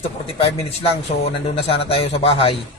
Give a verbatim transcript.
So forty-five minutes lang, so nandun na sana tayo sa bahay.